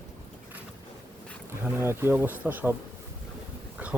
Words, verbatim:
এখানে একই অবস্থা, সব